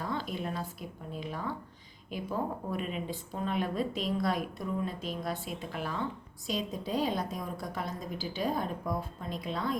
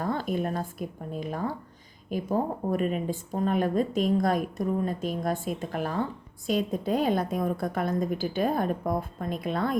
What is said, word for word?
இல்லைனா ஸ்கிப் பண்ணிடலாம். இப்போது ஒரு ரெண்டு ஸ்பூன் அளவு தேங்காய் துருவின தேங்காய் சேர்த்துக்கலாம். சேர்த்துட்டு எல்லாத்தையும் ஒருக்க கலந்து விட்டுட்டு அடுப்பை ஆஃப் பண்ணிக்கலாம்.